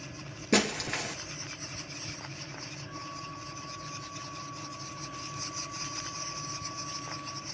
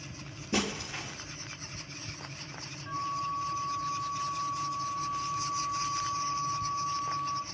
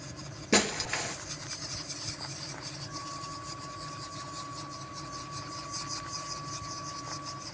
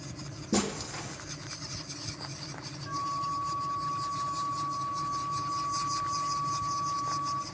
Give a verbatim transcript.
(no speech)